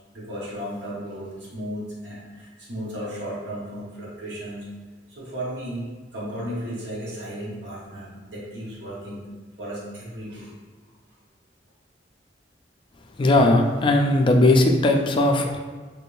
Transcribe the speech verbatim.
because long-term growth smooths smooths out short-term fl- fluctuations. So for me, compounding feels like a silent partner that keeps working for us every day. Yeah, and the basic types of